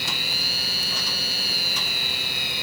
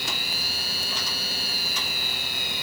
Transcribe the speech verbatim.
(no speech)